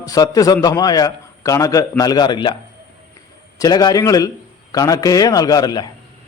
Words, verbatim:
സത്യസന്ധമായ കണക്ക് നൽകാറില്ല. ചില കാര്യങ്ങളിൽ കണക്കേ നൽകാറില്ല.